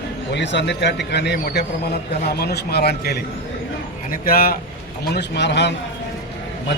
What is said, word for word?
पोलिसांनी त्या ठिकाणी मोठ्या प्रमाणात त्यांना अमानुष मारहाण केली आणि त्या अमानुष मारहाण